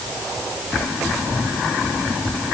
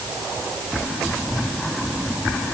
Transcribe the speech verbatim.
(no speech)